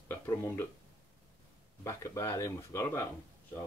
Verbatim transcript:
Pepper them under back at by then, we forgot about them. So